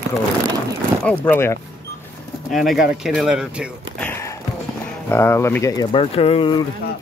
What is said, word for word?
Oh, brilliant. And I got a kitty litter too. Uh, let me get you a barcode.